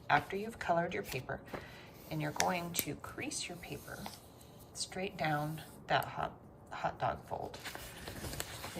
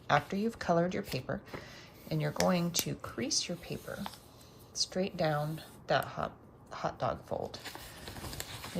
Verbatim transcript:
after you've colored your paper, and you're going to crease your paper straight down that hot, hot dog fold.